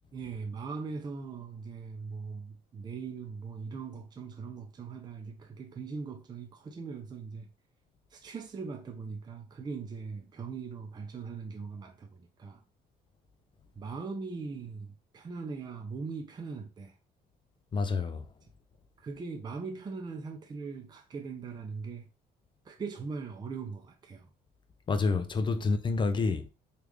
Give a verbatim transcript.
예, 마음에서 이제 뭐 내일은 뭐 이런 걱정 저런 걱정하다 이제 그게 근심 걱정이 커지면서 이제 스트레스를 받다 보니까 그게 이제 병으로 발전하는 경우가 많다 보니까 마음이 편안해야 몸이 편안한데 맞아요. 그게 마음이 편안한 상태를 갖게 된다라는 게 그게 정말 어려운 것 같아요. 맞아요. 저도 드는 생각이